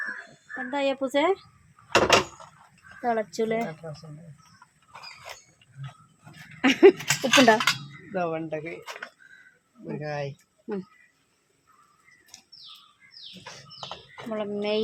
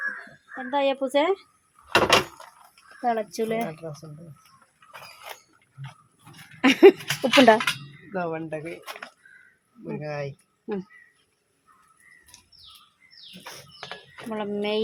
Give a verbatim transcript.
എന്തായ പൂസേ തിളച്ചൂലേ? ഉപ്പുണ്ടോ? നമ്മളെ മെയിൻ